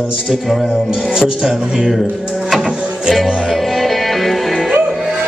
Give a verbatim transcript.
Sticking around, first time here in Ohio.